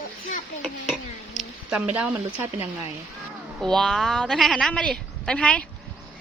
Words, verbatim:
ชาติเป็นยังไงจำไม่ได้ว่ามันรสชาติเป็นยังไงว้าวตังไทยหันหน้ามาดิตังไทย